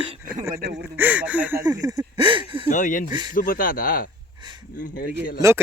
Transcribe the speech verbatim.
ಮತ್ತೆ ಊರ್ದು ಮಾತಾಡ್ತಾ ಇದ್ದೀನಿ. ನಾವು ಏನು ಬಿಸಿಲು ಬತ್ತಾದ ನೀನು ಹೇಳಿಗೆ ಲೋಕ